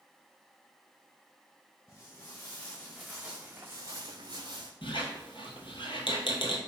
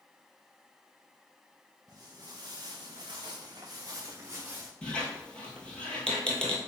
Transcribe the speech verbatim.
(no speech)